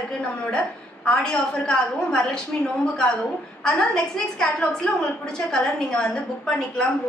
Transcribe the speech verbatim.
நம்மளோட ஆடி ஆஃபருக்காகவும் வரலட்சுமி நோம்புக்காகவும். அதனால next next கேட்டலாக்ஸில் உங்களுக்கு பிடிச்ச கலர் நீங்கள் வந்து புக் பண்ணிக்கலாம்.